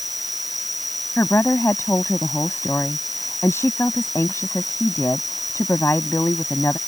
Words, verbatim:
Her brother had told her the whole story, and she felt as anxious as he did to provide Billy with another